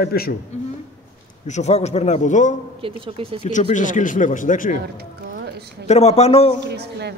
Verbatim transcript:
Πίσω. Mm-hmm. Ο ισοφάγος περνά από εδώ και τις οποίες σκύλες φλέβας, εντάξει. Τέρμα πάνω.